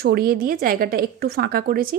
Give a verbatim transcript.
ছড়িয়ে দিয়ে জায়গাটা একটু ফাঁকা করেছি।